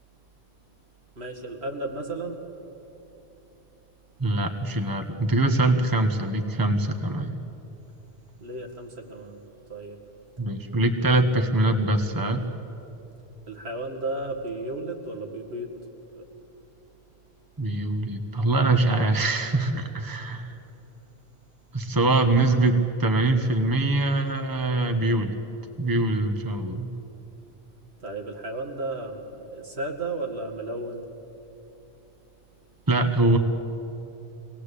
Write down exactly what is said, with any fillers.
ماشي، الأرنب مثلا. لا مش الأرنب، أنت كده سألت خمسة، ليك خمسة كمان. ليا خمسة كمان، طيب. ماشي، وليك تلات تخمينات بس، ها. الحيوان ده بيولد ولا بيبيض؟ بيولد، والله أنا مش عارف. بس هو بنسبة تمانين في المية بيولد، بيولد إن شاء الله. طيب الحيوان ده سادة ولا ملون؟ لا هو